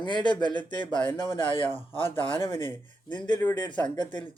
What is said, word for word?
അങ്ങയുടെ ബലത്തെ ഭയന്നവനായ ആ ദാനവനെ നിന്റെ ഒരു സംഘത്തിൽ